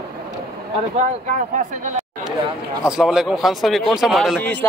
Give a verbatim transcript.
अस्सलाम वालेकुम खान साहब, ये कौन सा मॉडल है?